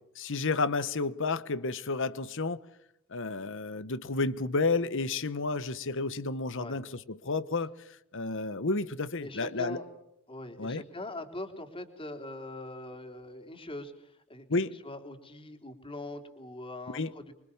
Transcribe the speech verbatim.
Si j'ai ramassé au parc, beh, je ferai attention, heu, de trouver une poubelle et chez moi, j'essaierai aussi dans mon jardin Ouais. que ce soit propre. Heu, oui, oui, tout à Et fait. La la la chacun oui et ouais? chacun apporte en fait, heu heu, une chose, heu, quel qu'il Oui. soit outil ou plante ou un Oui. produit.